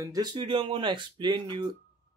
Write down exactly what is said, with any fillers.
In this video, I'm going to explain you